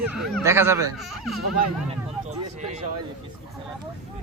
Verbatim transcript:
দেখা যাবে।